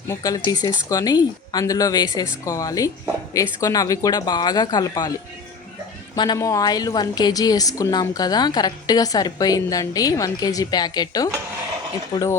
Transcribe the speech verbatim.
ముక్కలు తీసేసుకొని అందులో వేసేసుకోవాలి. వేసుకొని అవి కూడా బాగా కలపాలి. మనము ఆయిల్ వన్ కేజీ వేసుకున్నాం కదా, కరెక్ట్గా సరిపోయిందండి వన్ కేజీ ప్యాకెట్. ఇప్పుడు